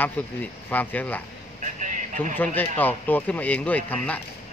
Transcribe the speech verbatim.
ความสุจริตความเสียสละชุมชนจะต่อตัวขึ้นมาเองด้วยธรรมะ